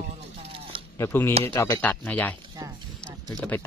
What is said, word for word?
เดี๋ยวพรุ่งนี้เราไปตัดนะยายเราจะไป